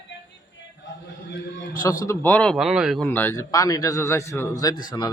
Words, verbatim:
সবচেয়ে বড় ভালো লাগে কোনটা, এই যে পানিটা যে যাইতেছে না।